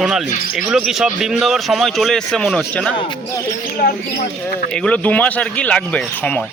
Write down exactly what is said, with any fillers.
সোনালি, এগুলো কি সব ডিম দেওয়ার সময় চলে এসছে মনে হচ্ছে না? এগুলো দু মাস আর কি লাগবে সময়।